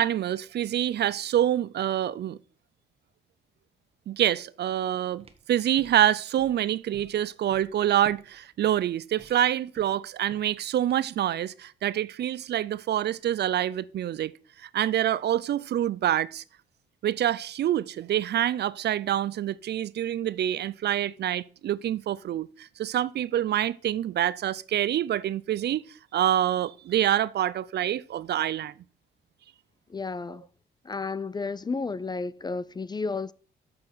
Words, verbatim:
animals, Fiji has so uh, yes, uh, Fiji has so many creatures called collard lories. They fly in flocks and make so much noise that it feels like the forest is alive with music. And there are also fruit bats, which are huge. They hang upside down in the trees during the day and fly at night looking for fruit. So some people might think bats are scary, but in Fiji, uh, they are a part of life of the island. Yeah, and there's more like uh, Fiji also.